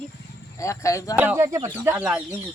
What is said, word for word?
એ ખાઈ દો આ લાલની